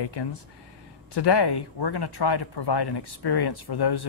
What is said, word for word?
Today, we're going to try to provide an experience for those of